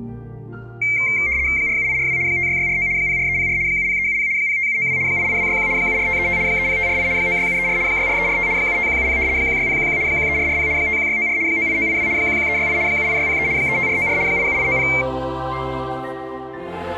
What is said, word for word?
(no speech)